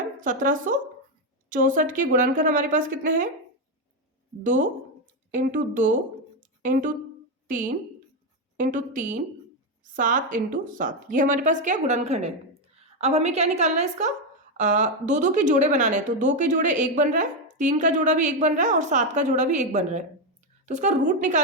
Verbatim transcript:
सत्रह सौ चौंसठ के गुणनखंड हमारे पास कितने हैं, दो इंटू दो इंटू तीन इंटू तीन सात इंटू सात, ये हमारे पास क्या गुणनखंड है। अब हमें क्या निकालना है इसका, आ, दो दो के जोड़े बनाने हैं, तो दो के जोड़े एक बन रहा है, तीन का जोड़ा भी एक बन रहा है और सात का जोड़ा भी एक बन रहा है, तो इसका रूट निकाल